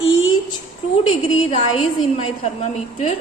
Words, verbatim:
each two degree rise in my thermometer